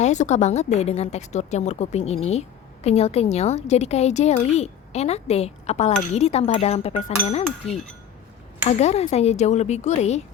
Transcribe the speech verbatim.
Saya suka banget deh dengan tekstur jamur kuping ini. Kenyal-kenyal jadi kayak jelly. Enak deh, apalagi ditambah dalam pepesannya nanti. Agar rasanya jauh lebih gurih,